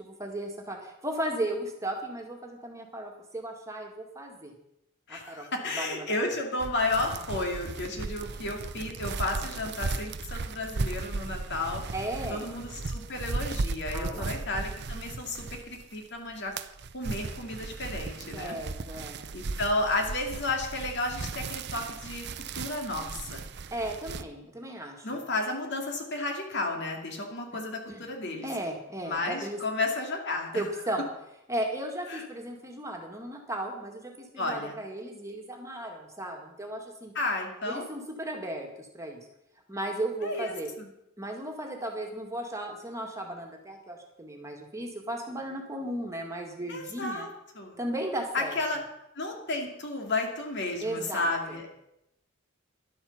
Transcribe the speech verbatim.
Eu vou fazer essa farofa. Vou fazer o stuffing, mas vou fazer também a farofa. Se eu achar, eu vou fazer a farofa de banana. Eu te dou o maior apoio, porque eu te digo que eu, eu faço jantar cem por cento brasileiro no Natal. É. Todo mundo super elogia. Ah, eu tô na Itália, que também são super cri-cri pra manjar, comer comida diferente, né? É, é. Então, às vezes eu acho que é legal a gente ter aquele toque de cultura nossa. É, também, eu também acho. Não faz a mudança super radical, né? Deixa alguma coisa da cultura deles. É, é. Mas eles... começa a jogar. Tem opção. É, eu já fiz, por exemplo, feijoada, não no Natal, mas eu já fiz feijoada Olha. pra eles e eles amaram, sabe? Então eu acho assim, ah, então... eles são super abertos pra isso. Mas eu vou é fazer. Isso. Mas eu vou fazer, talvez, não vou achar, se eu não achar banana da terra, que eu acho que também é mais difícil, eu faço com banana comum, né? Mais verdinha. Exato. Também dá certo. Aquela, não tem tu, vai tu mesmo, Exato. sabe?